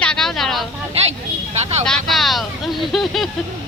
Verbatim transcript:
টাকাও দাঁড়াও, টাকাও